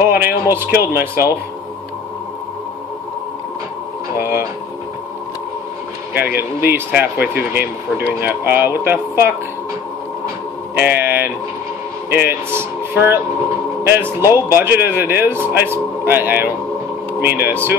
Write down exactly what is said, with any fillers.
Oh, and I almost killed myself. Uh, gotta get at least halfway through the game before doing that. Uh, what the fuck? And it's, for as low budget as it is, I, I, I don't mean to assume